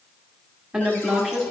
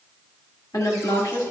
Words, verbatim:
And the plot twist